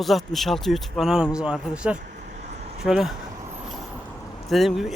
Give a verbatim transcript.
altmış altı YouTube kanalımız var arkadaşlar. Şöyle dediğim gibi